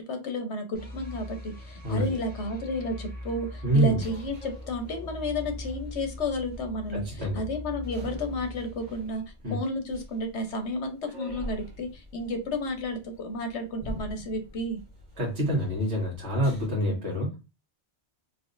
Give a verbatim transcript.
చుట్టుపక్కల మన కుటుంబం కాబట్టి, అరే! అవునండి. ఇలా కాదురా ఇలా చెప్పు, ఇలా హ్మ్. చెయ్యి అని చెప్తా ఉంటే మనం ఏదైనా చేంజ్ చేసుకోగలుగుతాం మనల్ని. ఖచ్చితంగా. అదే మనం ఎవరితో మాట్లాడుకోకుండా హ్మ్. ఫోన్‌లు చూసుకుంటే ట సమయమంతా ఫోన్‌లో గడిపితే ఇంకెప్పుడు మాట్లాడుతూ మాట్లాడుకుంటాం మనసు విప్పి? ఖచ్చితంగానే. నిజంగా చాలా అద్భుతంగా చెప్పారు.